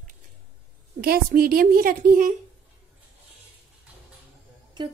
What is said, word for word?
Gas medium ही रखनी है।